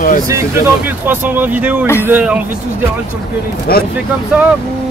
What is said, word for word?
C'est que dans Ville trois cent vingt vidéos, on fait tous des runs sur le périph'. On fait comme ça, vous...